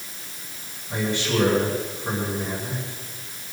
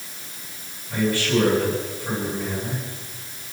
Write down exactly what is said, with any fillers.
I am sure of a firmer manner.